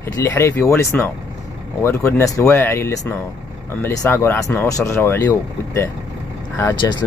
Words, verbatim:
حيت اللي حريفي هو اللي صنعو، وهادوك الناس الواعرين اللي صنعوه، اما اللي صاغوا راه صنعوش رجعوا عليه وقداه. حاجه